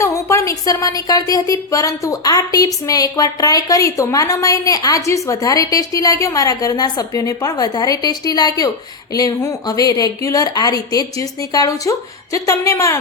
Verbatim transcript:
તો હું પણ મિક્સરમાં નીકાળતી હતી, પરંતુ આ ટિપ્સ મેં એકવાર ટ્રાય કરી તો માનો માઈને આ જ્યુસ વધારે ટેસ્ટી લાગ્યો, મારા ઘરના સભ્યોને પણ વધારે ટેસ્ટી લાગ્યો, એટલે હું હવે રેગ્યુલર આ રીતે જ જ્યુસ નીકાળું છું. જો તમને